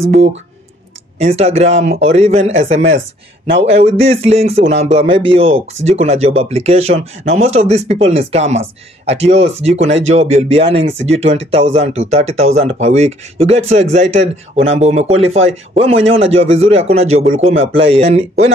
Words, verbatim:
Facebook, Instagram, or even S M S. Now uh, with these links unaambiwa maybe oh sijui kuna job application. Now most of these people ni scammers. At yo sijui kuna job you'll be earning sijui twenty thousand to thirty thousand per week. You get so excited unaambiwa umequalify. Wewe mwenyewe unajua vizuri hakuna job ulikuwa umeapply. And when